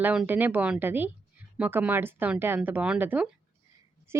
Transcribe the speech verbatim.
అలా ఉంటేనే బాగుంటుంది. మొక్క మాడుస్తూ ఉంటే అంత బాగుండదు.